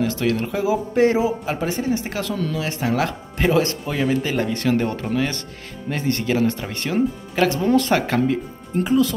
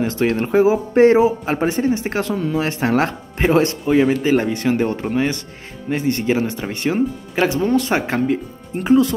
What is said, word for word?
estoy en el juego, pero al parecer en este caso no es tan lag, pero es obviamente la visión de otro, no es, no es ni siquiera nuestra visión. Cracks, vamos a cambiar, incluso